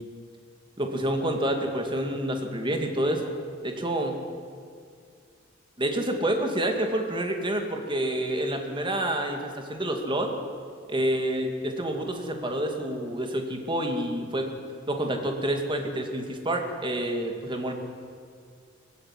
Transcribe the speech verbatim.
lo pusieron con toda la tripulación a superviviente y todo eso. De hecho, de hecho se puede considerar que fue el primer Reclaimer porque en la primera infestación de los Flood, eh, este Bobuto se separó de su, de su equipo y fue, lo contactó tres cuarenta y tres Guilty Spark, eh, pues el muerto.